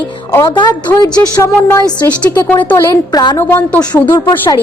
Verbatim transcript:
অগাধ ধৈর্যের সমন্বয় সৃষ্টিকে করে তোলেন প্রাণবন্ত সুদূরপ্রসারী